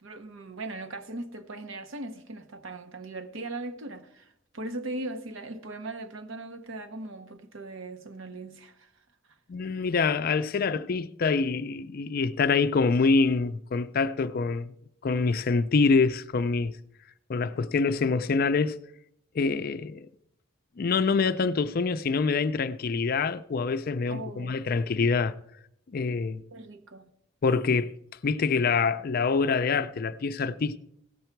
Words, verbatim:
Pero, mm, bueno, en ocasiones te puede generar sueños, así es que no está tan, tan divertida la lectura. Por eso te digo, si la- el poema de pronto no te da como un poquito de somnolencia. Mira, al ser artista y, y estar ahí como muy en contacto con, con mis sentires, con mis, con las cuestiones emocionales, eh, no, no me da tanto sueño, sino me da intranquilidad o a veces me da un poco más de Oh, tranquilidad. Eh, qué rico. Porque viste que la, la obra de arte, la pieza artística,